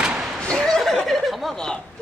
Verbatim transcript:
球が